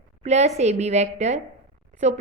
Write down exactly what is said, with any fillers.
plus A B vector. So